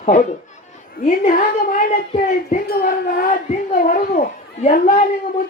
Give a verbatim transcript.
ಹೌದು. ಇನ್ ಹ್ಯಾಂಗ ಮಾಡ್ಲಿಕ್ಕೆ ದಿಂಗ ವರದ ದಿಂಗ ವರದು ಎಲ್ಲಾ ನಿಂಗ